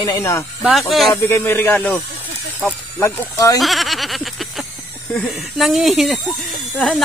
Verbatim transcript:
Ina, ina. Bakit? Pagkabigay mo yung regalo. Lag-uk ay. Nangihina.